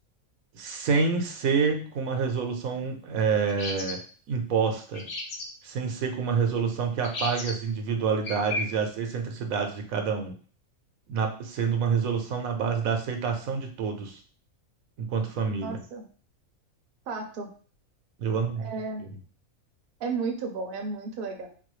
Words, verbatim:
sem ser com uma resolução é, imposta, sem ser com uma resolução que apague as individualidades e as excentricidades de cada um, na- sendo uma resolução na base da aceitação de todos, enquanto família. Nossa, fato. Eu amo. É muito bom, é muito legal.